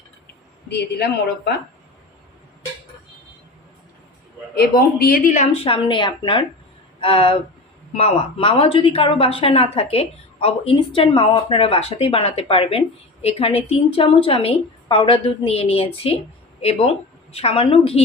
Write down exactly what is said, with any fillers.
দিয়ে দিলাম মোরব্বা এবং দিয়ে দিলাম সামনে আপনার মাওয়া। মাওয়া যদি কারো বাসায় না থাকে ইনস্ট্যান্ট মাওয়া আপনারা বাসাতেই বানাতে পারবেন। এখানে তিন চামচ আমি পাউডার দুধ নিয়ে নিয়েছি এবং সামান্য ঘি